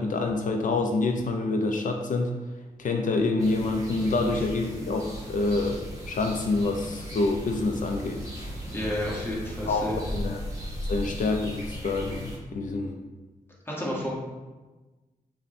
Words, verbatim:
unter allen zweitausend, jedes Mal, wenn wir in der Stadt sind, kennt er irgendjemanden. Dadurch ergibt er auch äh, Chancen, was so Business angeht. Ja, yeah, auf jeden Fall. Auch in der, seine Stärke sozusagen in diesem. Hat's aber vor.